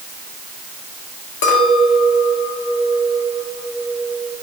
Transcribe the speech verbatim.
(no speech)